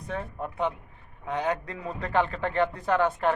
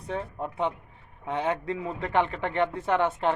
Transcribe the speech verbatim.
অর্থাৎ একদিন মধ্যে কালকেটা গ্যাপ দিছে আর আজকে